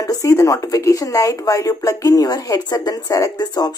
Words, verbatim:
To see the notification light while you plug in your headset, then select this option.